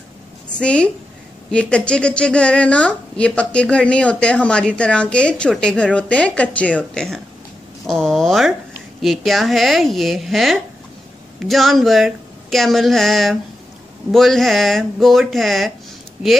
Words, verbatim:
सी ये कच्चे कच्चे घर है ना, ये पक्के घर नहीं होते हमारी तरह के, छोटे घर होते हैं, कच्चे होते हैं। और ये क्या है, ये है जानवर, कैमल है, बुल है, गोट है, ये